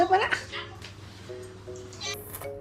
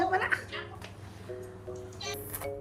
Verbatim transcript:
Wala.